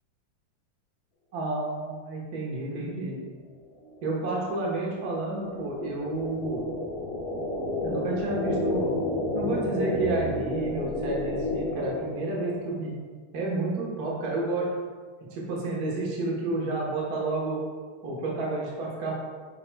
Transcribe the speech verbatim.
Ah, entendi, entendi. Eu particularmente falando, pô, eu eu nunca tinha visto, não vou dizer que é anime ou série desse jeito, cara, é a primeira vez que eu vi. É muito top, cara, eu gosto. Tipo assim, desse estilo que o já bota logo o protagonista pra ficar